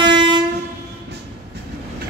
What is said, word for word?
(no speech)